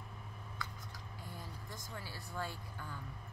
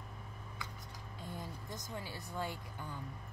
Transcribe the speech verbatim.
And this one is like um,